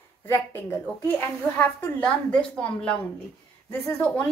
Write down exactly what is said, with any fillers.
rectangle. Okay, and you have to learn this formula only. This is the only